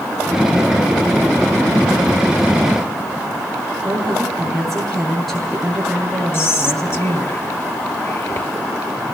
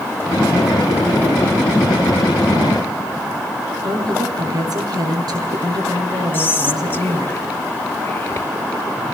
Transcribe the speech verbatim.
Heading to the underground railway once it's new.